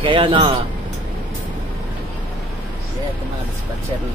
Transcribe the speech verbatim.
Kaya na. Yeah, ito mga dispatcher.